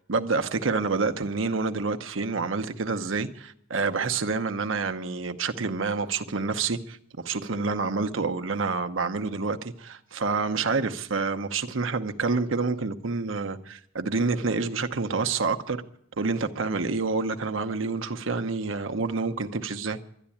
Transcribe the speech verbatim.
ببدأ أفتكر أنا بدأت منين وأنا دلوقتي فين وعملت كده إزاي. أه بحس دايما إن أنا يعني بشكل ما مبسوط من نفسي، مبسوط من اللي أنا عملته أو اللي أنا بعمله دلوقتي. فمش عارف، أه مبسوط إن إحنا بنتكلم كده، ممكن نكون أه قادرين نتناقش بشكل متوسع أكتر. تقول لي أنت بتعمل إيه وأقول لك أنا بعمل إيه، ونشوف يعني آه، أمورنا ممكن تمشي إزاي.